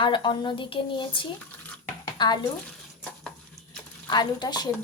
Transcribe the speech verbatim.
আর অন্যদিকে নিয়েছি আলু, আলুটা সেদ্ধ